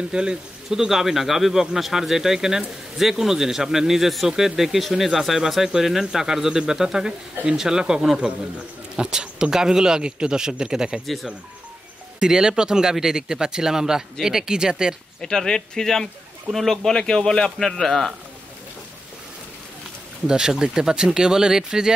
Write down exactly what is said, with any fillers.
কিনতে হলে শুধু গাভী না, গাভী বকনা সার যেটাই কেনেন, যে কোনো জিনিস আপনার নিজের চোখে দেখে শুনে যাচাই বাছাই করে নেন। টাকার যদি ব্যথা থাকে ইনশাল্লাহ কখনো ঠকবেন না। আচ্ছা, তো গাভীগুলো আগে একটু দর্শকদেরকে দেখাই। জি চলেন। সিরিয়ালের প্রথম গাভীটাই দেখতে পাচ্ছিলাম আমরা, এটা কি জাতের? এটা রেড ফিজিয়াম কোন লোক বলে, কেউ বলে আপনার, দর্শক দেখতে পাচ্ছেন কেউ বলে রেড ফ্রিজিয়াম,